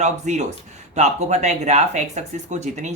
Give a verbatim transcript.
Of zeros. तो आपको पता है ग्राफ एक्स एक्सिस को जितनी